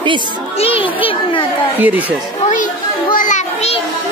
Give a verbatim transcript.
Peace. Iya, itu. Iya, Rises.